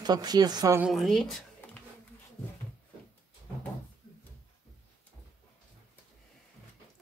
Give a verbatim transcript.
Papierfavorit.